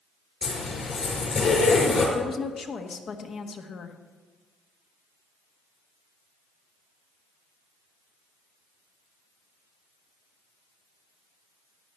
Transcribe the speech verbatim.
There was no choice but to answer her.